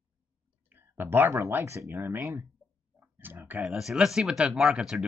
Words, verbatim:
But Barbara likes it, you know what I mean? Okay, let's see. Let's see what the markets are doing.